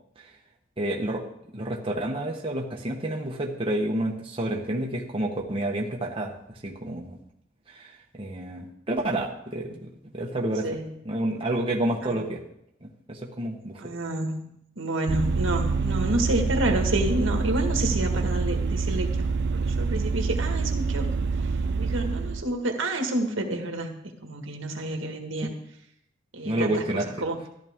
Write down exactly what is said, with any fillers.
Eh, los, los restaurantes a veces o los casinos tienen buffet, pero ahí uno sobreentiende que es como comida bien preparada, así como eh, preparada, de, de alta preparación. Sí. No es un- algo que comas todos los días. Eso es como un buffet. Ah, bueno, no, no, no sé, es raro, sí, no, igual no sé si da para darle, decirle kiosco, porque yo al principio dije, ah, es un kiosco. Me dijeron, no, no, es un buffet, ah, es un buffet, es verdad, y como que no sabía que vendían eh, No lo tantas cosas, cuestionaste. como